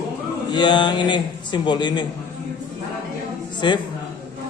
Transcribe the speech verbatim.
yang ini, simbol ini. Save.